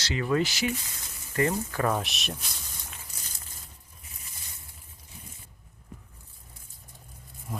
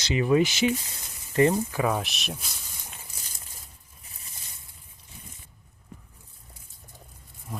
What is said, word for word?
Чим вищий, тим краще.